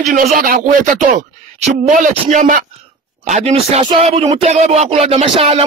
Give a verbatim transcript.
Jinozo ga kweta to chibole chinyama administration abu mutego wa kula da mashala